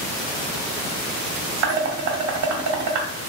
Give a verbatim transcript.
(no speech)